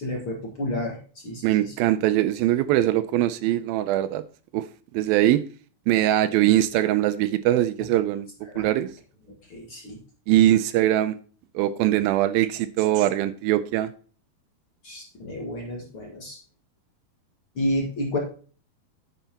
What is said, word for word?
se le fue popular. Sí, Me sí, sí, sí. encanta, yo siento que por eso lo conocí, no, la verdad, uf, desde ahí Medallo, Instagram, las viejitas así que se vuelven Instagram. populares. Ok, sí. Instagram, o Condenado al Éxito, Barrio Antioquia. Tiene buenas, buenas. ¿Y, y cuál